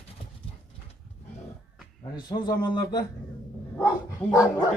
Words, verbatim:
Yani son zamanlarda bulduğumuz